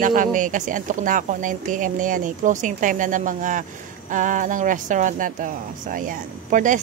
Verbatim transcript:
Na kami kasi antok na ako, nine p m na yan eh. Closing time na ng mga uh, ng restaurant na to. So ayan. For the